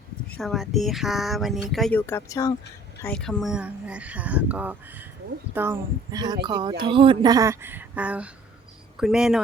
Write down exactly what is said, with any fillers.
สวัสดีค่ะวันนี้ก็อยู่กับช่องไทยคำเมืองนะคะก็ต้องนะคะขอโทษนะคะคุณแม่หน่อย